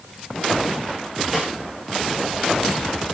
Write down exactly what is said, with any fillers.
(no speech)